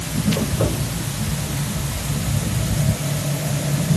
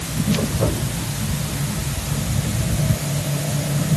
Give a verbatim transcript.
(no speech)